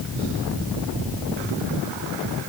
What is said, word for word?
(no speech)